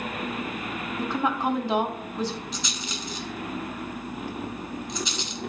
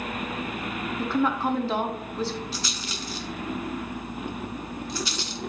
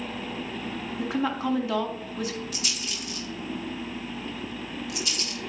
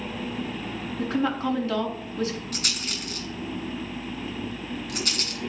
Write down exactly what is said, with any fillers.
The commandant was